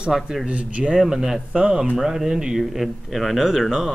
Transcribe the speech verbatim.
like they're just jamming that thumb right into you, and, and I know they're not.